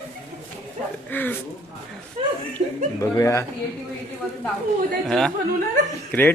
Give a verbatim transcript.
बघूया क्रिएटिव्हिटी